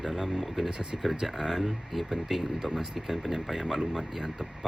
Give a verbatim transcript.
Dalam organisasi kerjaan, ia penting untuk memastikan penyampaian maklumat yang tepat